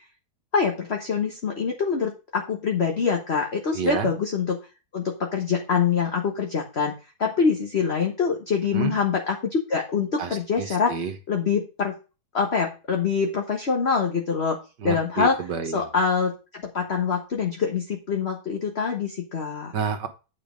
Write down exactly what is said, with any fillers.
Oh ya, perfeksionisme ini tuh menurut aku pribadi ya Kak, itu sebenarnya Iya. bagus untuk untuk pekerjaan yang aku kerjakan. Tapi di sisi lain tuh jadi Mhm. menghambat aku juga untuk kerja Pasti secara sih. lebih per apa ya, lebih profesional gitu loh, dalam Ngerti, hal kebayang. soal ketepatan waktu dan juga disiplin waktu itu tadi sih, Kak. Nah, o